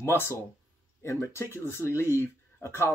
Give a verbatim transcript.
muscle and meticulously leave a column